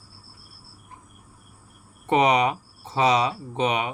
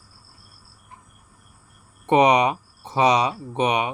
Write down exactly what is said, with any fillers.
ক, খ, গ,